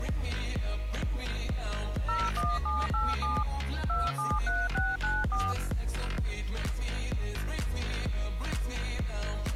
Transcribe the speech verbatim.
(no speech)